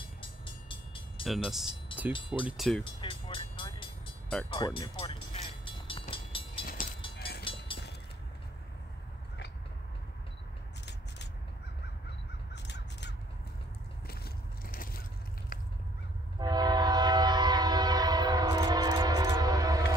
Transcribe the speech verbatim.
And that's two forty-two. Alright, Courtney.